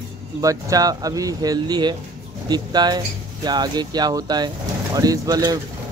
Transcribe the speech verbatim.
बच्चा अभी हेल्दी है, दिखता है क्या आगे क्या होता है। और इस वाले